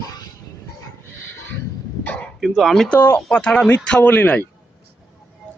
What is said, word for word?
কিন্তু আমি তো কথাটা মিথ্যা বলি নাই।